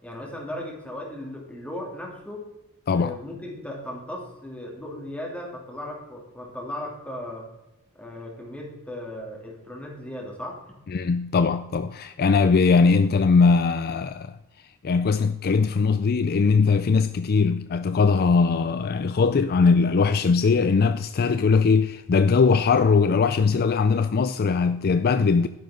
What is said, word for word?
يعني مثلا درجه سواد اللوح نفسه طبعا ممكن ت- تمتص ضوء زياده، فتطلع لك فتطلع لك آه، آه، كميه آه، الكترونات زياده، صح؟ مم. طبعا طبعا. انا ب... يعني انت لما يعني كويس انك اتكلمت في النقطه دي، لان انت في ناس كتير اعتقادها يعني خاطئ عن الالواح الشمسيه، انها بتستهلك، يقول لك ايه ده الجو حر والالواح الشمسيه لو جت عندنا في مصر هت- هتبهدل الدنيا.